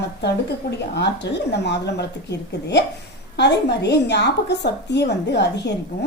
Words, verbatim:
தடுக்கக்கூடிய ஆற்றல் இந்த மாதுளம்பழத்துக்கு இருக்குது. அதே மாதிரி ஞாபக சக்தியை வந்து அதிகரிக்கும்.